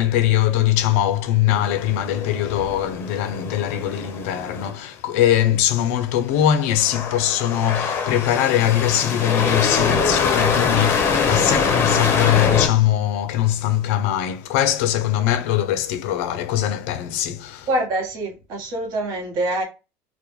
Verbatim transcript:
nel periodo diciamo autunnale, prima del periodo della, dell'arrivo dell'inverno. E sono molto buoni e si possono preparare a diversi livelli di ossidazione, quindi è sempre un sapore diciamo che non stanca mai. Questo secondo me lo dovresti provare, cosa ne pensi? Guarda, sì, assolutamente. eh.